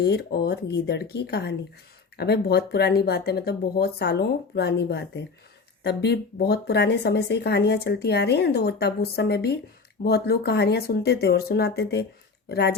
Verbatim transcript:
शेर और गीदड़ की कहानी। अब ये बहुत पुरानी बात है, मतलब बहुत सालों पुरानी बात है। तब भी बहुत पुराने समय से ही कहानियाँ चलती आ रही हैं, तो तब उस समय भी बहुत लोग कहानियाँ सुनते थे और सुनाते थे। राजा